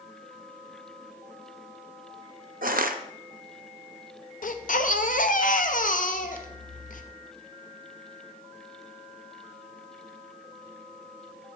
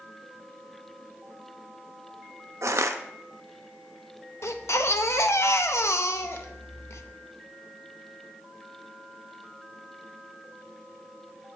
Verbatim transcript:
(no speech)